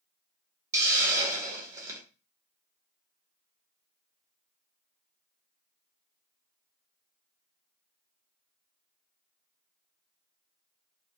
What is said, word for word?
(no speech)